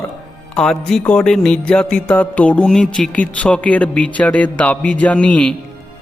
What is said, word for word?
আজিকরে নির্যাতিতা তরুণী চিকিৎসকের বিচারের দাবি জানিয়ে